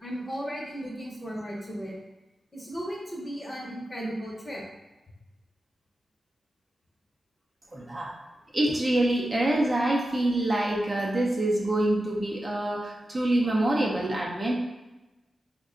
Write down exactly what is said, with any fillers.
I'm already looking forward to it. It's going to be an incredible trip. It really is. I feel like uh, this is going to be a truly memorable advent.